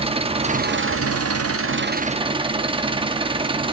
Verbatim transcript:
(no speech)